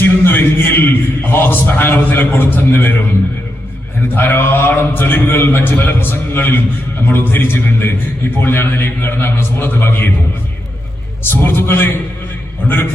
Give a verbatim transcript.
ിൽ അല്ലാഹു സുബ്ഹാനഹു വ തആല കൊടുത്തെന്ന് വരും. അതിന് ധാരാളം തെളിവുകൾ മറ്റു പല പ്രസംഗങ്ങളിലും നമ്മൾ ഉദ്ധരിച്ചിട്ടുണ്ട്. ഇപ്പോൾ ഞാൻ അതിലേക്ക് കടന്ന നമ്മുടെ സൂറത്ത് ഭാഗിയെ പോകും. സുഹൃത്തുക്കളെ,